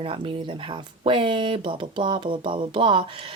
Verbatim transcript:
You're not meeting them halfway, blah, blah, blah, blah, blah, blah, blah.